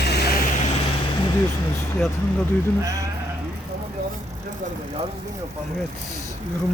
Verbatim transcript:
Ne diyorsunuz? Fiyatını da duydunuz. Evet, yorum